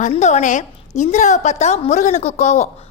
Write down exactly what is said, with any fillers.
வந்தோடனே இந்திராவை பார்த்தா முருகனுக்கு கோவம்.